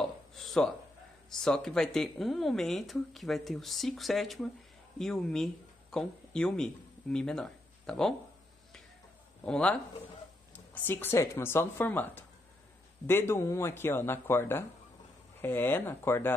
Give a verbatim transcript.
Só. Só que vai ter um momento que vai ter o cinco sétima e o Mi com e o Mi, o Mi menor, tá bom? Vamos lá? cinco sétima, só no formato. Dedo um aqui, ó, na corda Ré, na corda